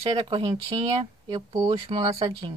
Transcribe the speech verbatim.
Terceira correntinha, eu puxo uma laçadinha.